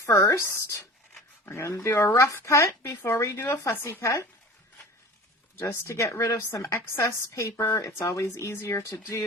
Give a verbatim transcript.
first. We're going to do a rough cut before we do a fussy cut, just to get rid of some excess paper. It's always easier to do